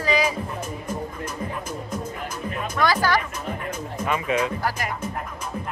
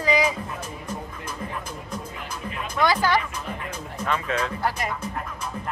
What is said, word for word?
Melissa? I'm good. Okay.